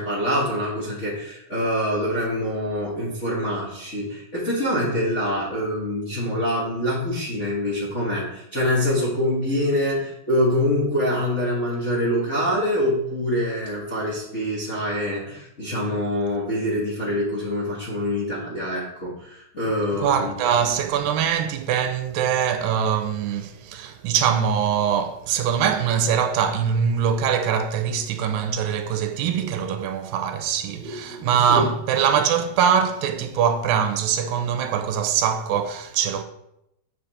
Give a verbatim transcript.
Parlato, una cosa che, uhm, dovremmo informarci. Effettivamente la uhm, diciamo la la cucina invece com'è? Cioè nel senso conviene, uhm, comunque andare a mangiare locale oppure fare spesa e diciamo vedere di fare le cose come facciamo noi in Italia, ecco. Uhm Guarda, secondo me dipende, ehm, diciamo, secondo me una serata in un locale caratteristico e mangiare le cose tipiche lo dobbiamo fare, sì, Sì. ma per la maggior parte, tipo a pranzo, secondo me qualcosa a sacco ce lo